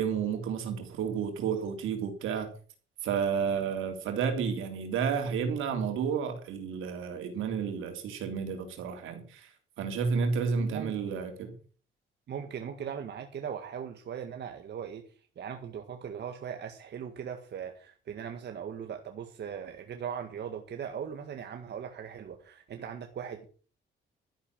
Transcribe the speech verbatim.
وممكن مثلا تخرجوا وتروحوا وتيجوا وبتاع. ف... فده بي يعني ده هيمنع موضوع ال- ادمان السوشيال ميديا ده بصراحة يعني. فانا شايف ان انت لازم ممكن تعمل كده. ممكن ممكن اعمل معاك كده، واحاول شويه ان انا اللي هو ايه، يعني انا كنت بفكر اللي هو شويه اسحله كده في في ان انا مثلا اقول له لا طب بص، آه، غير طبعا رياضه وكده، اقول له مثلا يا عم هقول لك حاجه حلوه. انت عندك واحد